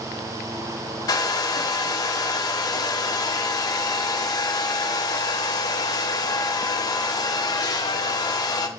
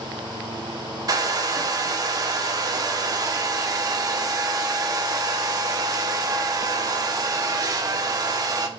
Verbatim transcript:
(no speech)